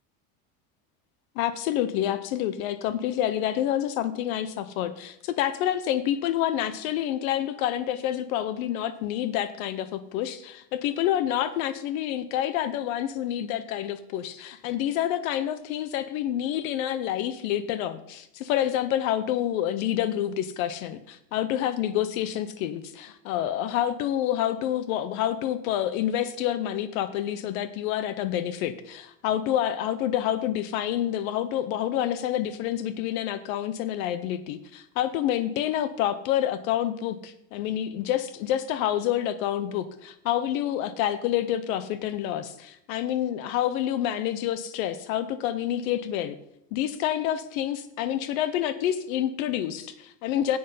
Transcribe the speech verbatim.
Absolutely, absolutely. I completely agree. That is also something I suffered. So that's what I'm saying. People who are naturally inclined to current affairs will probably not need that kind of a push. But people who are not naturally inclined are the ones who need that kind of push. And these are the kind of things that we need in our life later on. So, for example, how to lead a group discussion, how to have negotiation skills, uh, how to how to how to uh, invest your money properly so that you are at a benefit, how to uh, how to how to define the how to how to understand the difference between an accounts and a liability, how to maintain a proper account book. I mean, you- just just a household account book. How will you uh, calculate your profit and loss? I mean, how will you manage your stress? How to communicate well? These kind of things, I mean, should have been at least introduced. I mean, just